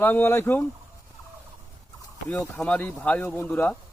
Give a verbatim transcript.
আসসালামু আলাইকুম প্রিয় খামারি ভাই ও বন্ধুরা,